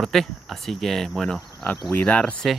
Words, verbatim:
Así que bueno, a cuidarse.